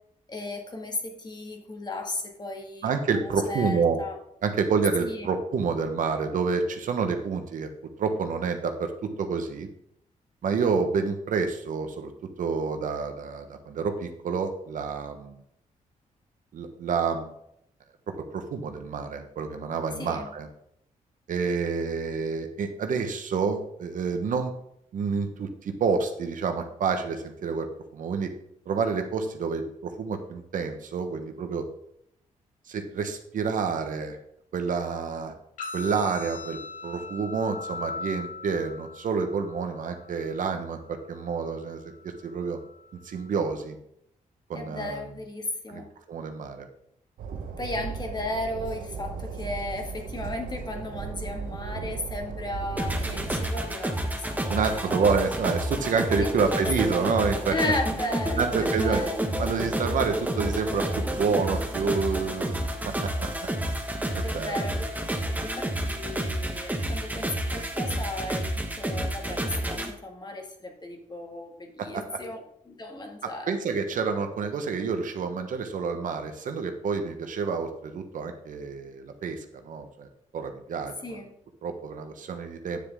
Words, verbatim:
È come se ti cullasse poi Anche il profumo, trasferta. anche cogliere il Sì. profumo del mare, dove ci sono dei punti che purtroppo non è dappertutto così, ma io ho ben impresso, soprattutto da da da quando ero piccolo, la mhmm, l la ehm, proprio il profumo del mare, quello che emanava il Sì. mare. Ehm, e adesso, e ehm, non in tutti i posti, diciamo, è facile sentire quel profumo, quindi trovare dei posti dove il profumo è più intenso, quindi proprio se respirare quella quell'area, quel profumo, insomma, riempie non solo i polmoni, ma anche l'anima in qualche modo, cioè sentirsi proprio in simbiosi con È vero, con il verissimo. profumo del mare. Poi è anche vero il fatto che effettivamente quando mangi a mare sembra che il cibo arriva Un altro subito. colore, no, e stuzzica anche di più l'appetito, no, in qualche Eh beh, tanto che il quando sei sta al mare tutto ti sembra più buono, più è è vero. vero. Infatti quando penso a qualcosa dico: "Vabbè, se la vita a mare sarebbe tipo bellissimo da Ah, mangiare." pensa che c'erano alcune cose che io riuscivo a mangiare solo al mare, essendo che poi mi piaceva oltretutto anche la pesca, no, cioè tuttora mi piace, ma Sì. purtroppo per una questione di tempo